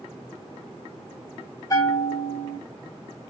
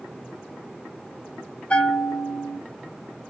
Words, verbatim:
(no speech)